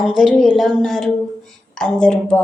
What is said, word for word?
అందరూ ఎలా ఉన్నారు? అందరూ బా